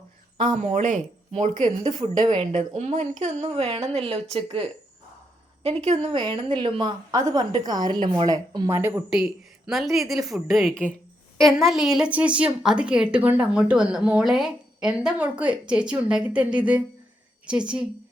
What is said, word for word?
ആ മോളെ, മോൾക്ക് എന്ത് ഫുഡാണ് വേണ്ടത്? ഉമ്മ എനിക്കൊന്നും വേണമെന്നില്ല ഉച്ചക്ക്, എനിക്കൊന്നും വേണമെന്നില്ല ഉമ്മ. അത് പറഞ്ഞിട്ട് കാര്യമില്ല മോളെ, ഉമ്മാൻ്റെ കുട്ടി നല്ല രീതിയിൽ ഫുഡ് കഴിക്കേ. എന്നാൽ ലീല ചേച്ചിയും അത് കേട്ടുകൊണ്ട് അങ്ങോട്ട് വന്നു. മോളെ, എന്താ മോൾക്ക് ചേച്ചി ഉണ്ടാക്കി തരേണ്ടത്? ചേച്ചി